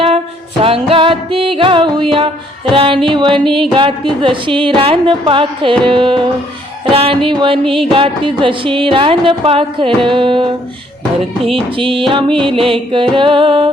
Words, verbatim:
सांगाती गाऊया राणीवणी गाती जशी रान पाखर, राणीवणी गाती जशी रान पाखर, धरतीची आम्ही लेकर.